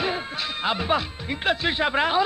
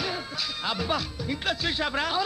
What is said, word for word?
అబ్బా ఇంట్లో sweet shop రా.